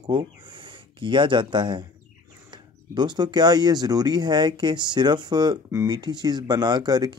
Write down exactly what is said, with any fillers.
को किया जाता है। दोस्तों, क्या ये ज़रूरी है कि सिर्फ़ मीठी चीज़ बनाकर